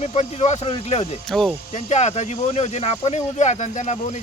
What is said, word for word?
मी पंचवीस वासरं विकले होते. हो, त्यांच्या हाताची बोवणी होती ना, आपणही उजव्या हाताने त्यांना बोवणी